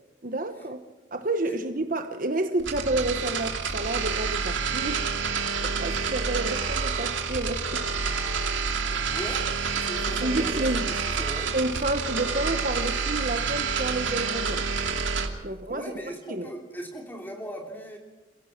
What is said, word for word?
D'accord. Après, je je dis pas mais est-ce que tu appellerais ça une salade et pas des tartines? Est-ce que tu appellerais ça des tartines? On dit que c'est une c'est une tranche de pain par-dessus laquelle tu as les ingrédients. Donc moi, Ouais, c'est mais est-ce qu'on facile. peut, est-ce qu'on peut vraiment appeler